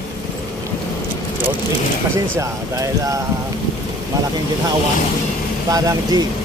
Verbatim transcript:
So, pasensya dahil uh, malaking ginhawa. Parang G.